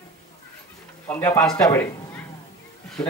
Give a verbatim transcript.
সন্ধ্যা পাঁচটা বেড়ে